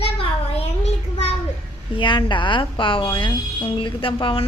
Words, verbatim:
ஏன்டா பாவம் உங்களுக்கு தான் பாவம்.